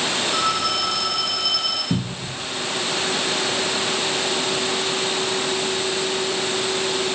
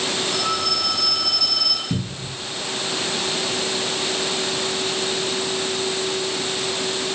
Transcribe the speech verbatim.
(no speech)